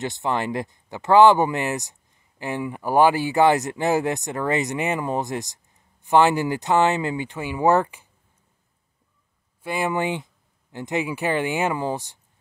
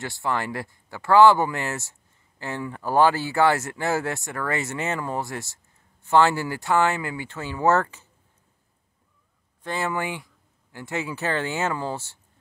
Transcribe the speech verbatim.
just fine. The, the problem is, and a lot of you guys that know this that are raising animals, is finding the time in between work, family, and taking care of the animals